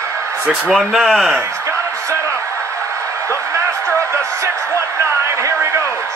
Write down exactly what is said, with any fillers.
six one nine. He's got him set up. The master of the six one nine. Here he goes.